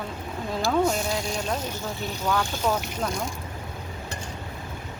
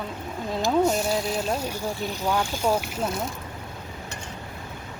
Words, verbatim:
నేను వేరే ఏరియాలో ఇదిగో దీనికి వాటర్ పోస్తున్నాను.